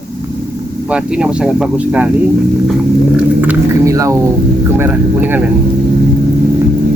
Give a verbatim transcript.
Batu ini sangat bagus sekali, kemilau kemerah kekuningan men.